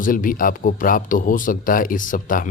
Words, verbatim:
भी आपको प्राप्त हो सकता है इस सप्ताह में।